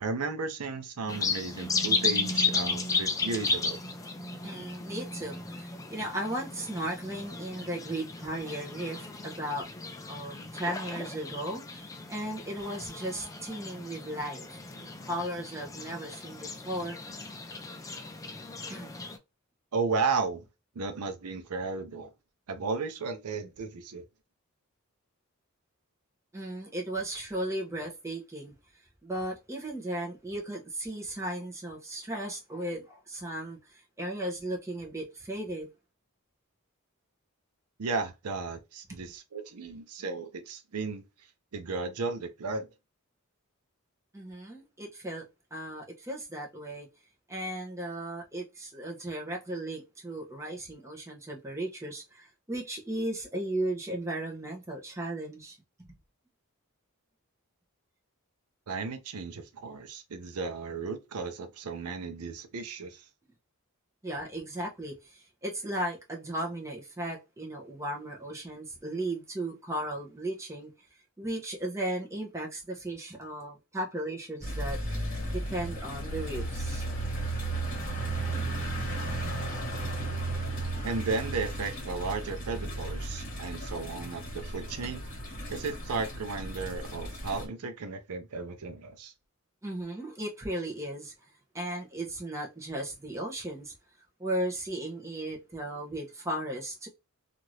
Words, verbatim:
I remember seeing some amazing footage a few years ago. Mm, me too. You know, I went snorkeling in the Great Barrier Reef about uh, ten years ago, and it was just teeming with life. Colors I've never seen before. Oh wow, that must be incredible. I've always wanted to visit. Mm, it was truly breathtaking. But even then, you could see signs of stress with some areas looking a bit faded. Yeah, that's this what means. So it's been a gradual decline. Mm-hmm. It felt uh, it feels that way, and uh, it's uh, directly linked to rising ocean temperatures, which is a huge environmental challenge. Climate change, of course, is the root cause of so many of these issues. Yeah, exactly. It's like a domino effect. You know, warmer oceans lead to coral bleaching, which then impacts the fish uh, populations that depend on the reefs. And then they affect the larger predators and so on of the food chain. It's a stark reminder of how interconnected everything is. Mm-hmm, it really is. And it's not just the oceans. We're seeing it uh, with forests.